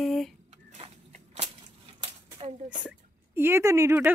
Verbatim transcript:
ये तो नहीं टूटा।